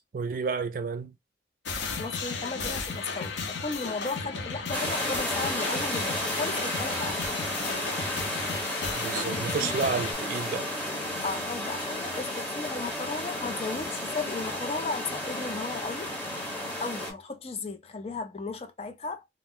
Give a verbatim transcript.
قولي لي بقى ايه كمان. مصر محمد هنا هتبقى ستايل، فكل الموضوع خد اللي احنا كده ربع ساعة من الأول للآخر خالص واتكلم على ماشي، نخش بقى على التقيل بقى. اه اه بقى افتح فيها المكرونة، ما تزودش سلق المكرونة عن سلق المية قوي قوي، ما تحطش زيت، خليها بالنشا بتاعتها